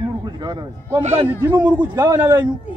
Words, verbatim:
Murukujigabana wenyu. Kwa mgani? Dimi murukujigabana wenyu.